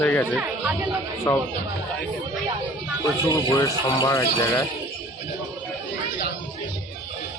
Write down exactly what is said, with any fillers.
হয়ে গেছে সব প্রচুর বইয়ের সম্ভার এক জায়গায়।